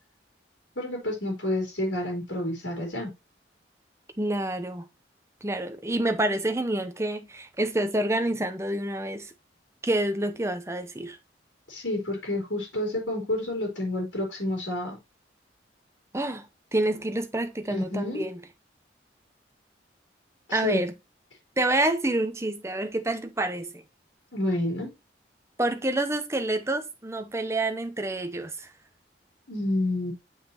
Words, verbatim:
porque pues no puedes llegar a improvisar allá. Claro, claro. Y me parece genial que estés organizando de una vez qué es lo que vas a decir. Sí, porque justo ese concurso lo tengo el próximo sábado. ¡Ah! Tienes que irlos practicando Ujú, también. A sí, ver, te voy a decir un chiste, a ver qué tal te parece. bueno. ¿Por qué los esqueletos no pelean entre ellos? Mm,